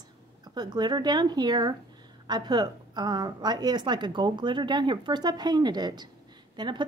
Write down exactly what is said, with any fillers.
I put glitter down here. I put, uh, it's like a gold glitter down here. First I painted it. Then I put